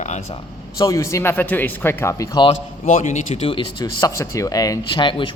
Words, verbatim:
answer. So you see method two is quicker because what you need to do is to substitute and check which